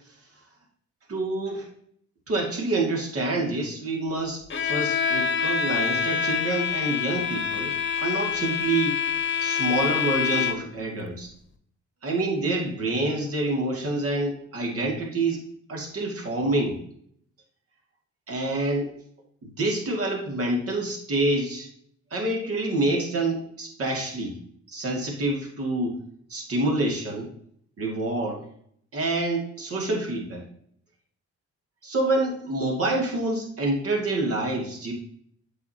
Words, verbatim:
To to actually understand this, we must first recognize that children and young people are not simply smaller versions of adults. I mean, their brains, their emotions, and identities are still forming, and this developmental stage, I mean, it really makes them especially sensitive to stimulation, reward, and social feedback. So when mobile phones enter their lives,